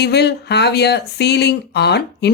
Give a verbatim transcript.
We will have a ceiling on